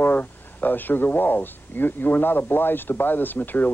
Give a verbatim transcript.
or uh, sugar walls. You, you were not obliged to buy this material